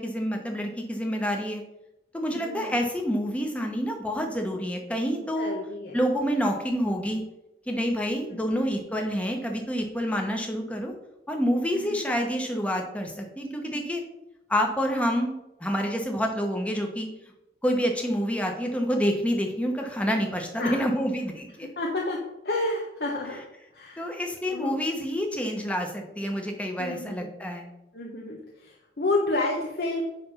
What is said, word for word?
की ज़िम मतलब लड़की की ज़िम्मेदारी है। तो मुझे लगता है ऐसी मूवीज़ आनी ना बहुत ज़रूरी है। कहीं तो ज़रूरी है। लोगों में नॉकिंग होगी कि नहीं भाई दोनों इक्वल हैं, कभी तो इक्वल मानना शुरू करो और मूवीज़ ही शायद ये शुरुआत कर सकती है क्योंकि देखिए आप और हम, हमारे जैसे बहुत लोग होंगे जो कि कोई भी अच्छी मूवी आती है तो उनको देखनी ही देखनी है, उनका खाना नहीं पचता बिना मूवी देखे। तो इसलिए वो मूवीज़ ही चेंज ला सकती है, मुझे कई बार हुँ, ऐसा हुँ। लगता है। हुँ, हुँ, हुँ। वो ट्वेल्थ फ़िल्म